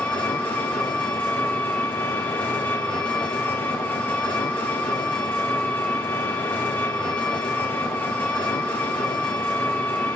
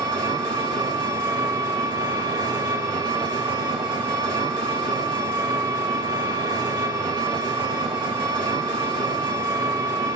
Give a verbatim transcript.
(no speech)